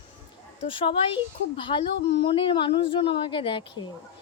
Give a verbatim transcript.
তো সবাই খুব ভালো মনের মানুষজন আমাকে দেখে,